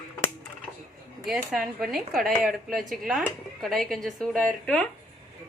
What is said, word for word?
Case on பண்ணி கடாயை அடுப்பில் வச்சுக்கலாம். கடாய் கொஞ்சம் சூடாயிருட்டும்.